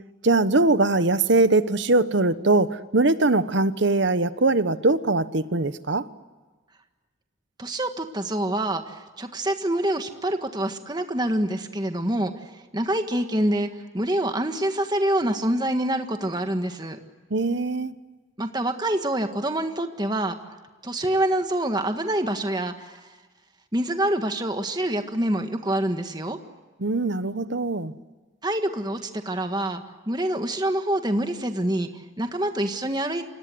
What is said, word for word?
じゃあ、象が野生で年を取ると、群れとの関係や役割はどう変わっていくんですか？年を取った象は、直接群れを引っ張ることは少なくなるんですけれども、長い経験で群れを安心させるような存在になることがあるんです。へえ、また、若い象や子供にとっては、年上の象が危ない場所や水がある場所を教える役目もよくあるんですよ。うん、なるほど。体力が落ちてからは、群れの後ろの方で無理せずに仲間と一緒に歩い